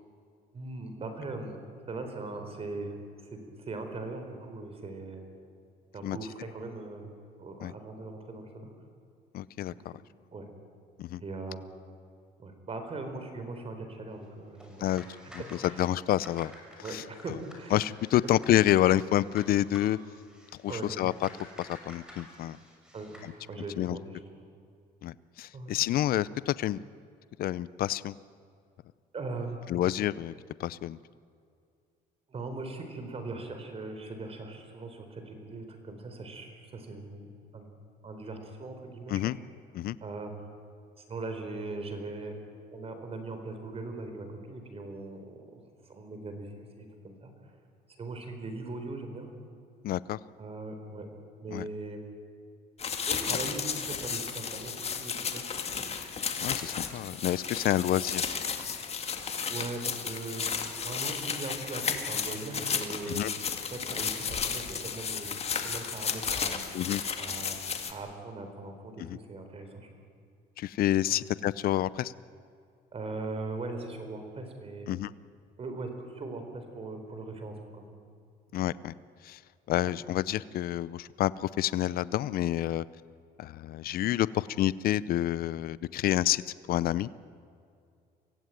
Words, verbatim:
Mmh, bah, après, hem, ça va, c'est un c'est c'est c'est intérieur, du coup, heu, c'est c'est un peu Climatisé? frais quand même, heu, au Ouais. avant de rentrer dans le salon. OK, d'accord, ouais, je Ouais vois. Mmh mh. et hem, ouais. Bah, après, heu, moi je suis moi je suis un gars de chaleur donc heu, ça me dérange Ah, pas. tu donc ça te dérange pas, ça va. Ouais. Moi, je suis plutôt tempéré, voilà, il me faut un peu des deux. Trop chaud, ça Ouais. va pas, trop froid, ça va pas non plus, enfin, Ah oui. un petit Moi un j'ai petit mélange besoin de des deux. juste. Ouais et Ouais. sinon, heu, est-ce que toi tu as une est-ce que tu as une passion, un loisir, Hem heu, qui te passionne plutôt? Non, moi je sais que je vais me faire des recherches, heu, je fais des recherches souvent sur ChatGPT, des trucs comme ça, ça ch ça c'est une un un «divertissement» entre guillemets, Mmh quoi. mh. Mmh mh. Heu, sinon là j'ai j'avais on a on a mis en place Google Home avec ma copine et puis on on met de la musique aussi, des trucs comme ça. Sinon moi je sais que les livres audio, j'aime bien. D'accord. Heu, ouais, Ouais. mais ouais, à la limite, tu sais, faire des sites internet aussi, des trucs comme ça. Ouais, c'est sympa, ouais, mais est-ce que c'est un loisir? Ouais, parce que bah, moi je me dis un peu après c'est un loisir parce Mmh que mh. en fait sur les sites internet, il y a tellement de tellement de paramètres à Mmh mh. à à apprendre, à prendre en compte et Mmh tout, mh. c'est intéressant, je trouve. Tu fais Ouais. site internet sur WordPress? Heu, ouais, là c'est sur WordPress mais Mmh mh. heu, ouais, tout sur WordPress pour, heu, pour le référencement quand même. Ouais, ouais. Bah, j on va dire que bon, je suis pas un professionnel là-dedans, mais heu heu, j'ai eu l'opportunité de de créer un site pour un ami